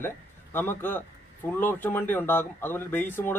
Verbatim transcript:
നമുക്ക് full option വണ്ടി ഉണ്ടാകും. അതുപോലെ ബേസ് മോഡൽ